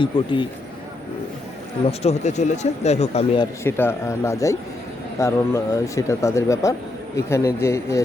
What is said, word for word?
দুই কোটি নষ্ট হতে চলেছে। যাই হোক, আমি আর সেটা না যাই, কারণ সেটা তাদের ব্যাপার। এখানে যে